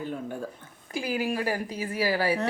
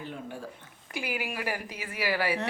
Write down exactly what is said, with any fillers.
ఇల్లు ఉండదు. క్లీనింగ్ కూడా ఎంత ఈజీగా ఎలా అయితే